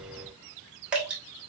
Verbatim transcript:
(no speech)